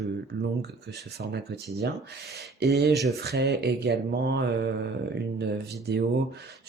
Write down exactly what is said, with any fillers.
longue que ce format quotidien. Et je ferai également euh, une vidéo